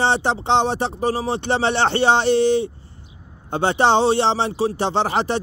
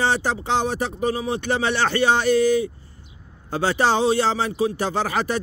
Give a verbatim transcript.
تبقى وتقطن مثلم الأحياء. أبتاه يا من كنت فرحة